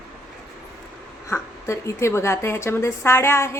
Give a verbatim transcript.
हां, तर इथे बघा आता ह्याच्यामध्ये साड्या आहेत.